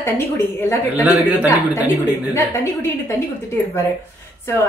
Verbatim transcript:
தண்ணி குடி எல்லாரும் தண்ணி குடி தண்ணி குடி தண்ணி குடின்னு தண்ணி குடிட்டு தண்ணி குடுத்துட்டே இருப்பாரு. சோ